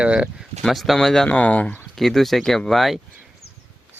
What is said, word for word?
મસ્ત મજાનો કીધું છે કે ભાઈ